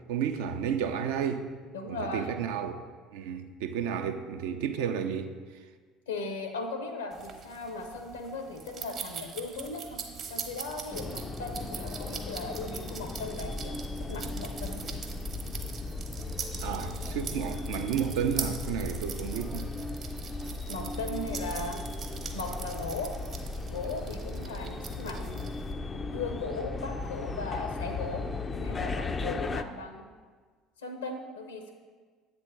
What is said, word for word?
Không biết là nên chọn ai đây, Đúng phải tìm rồi. cách nào. Ừ, tìm cái nào thì thì tiếp theo là gì? Thì ông có biết là vì sao mà sân Tân với thủy tinh là thành ưu tú nhất không? Trong khi đó thì Tân là ưu điểm của một tinh là mạnh của một tinh. À, sức mạnh mạnh của một tinh là cái này tôi không biết. Một tinh thì là một là gỗ, gỗ thì cũng là mạnh, cưa gỗ, bắt gỗ và xẻ gỗ. Sân Tinh bởi vì